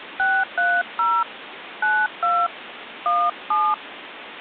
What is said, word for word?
(no speech)